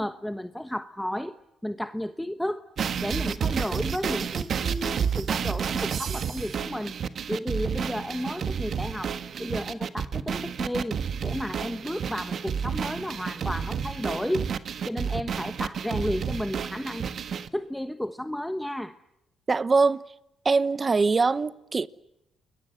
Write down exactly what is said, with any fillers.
hợp, rồi mình phải học hỏi, mình cập nhật kiến thức để mình thay đổi với những sự thay đổi trong cuộc sống và công việc của mình. Vậy thì bây giờ em mới tốt nghiệp đại học, bây giờ em phải tập cái tính thích nghi để mà em bước vào một cuộc sống mới nó hoàn toàn nó thay đổi. Cho nên em phải tập rèn luyện cho mình khả năng thích nghi với cuộc sống mới nha. Dạ vâng, em thấy um, kỹ